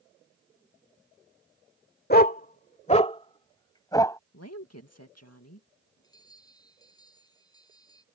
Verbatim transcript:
Lambkin, said Johnny.